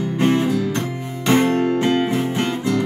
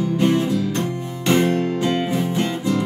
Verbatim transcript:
(no speech)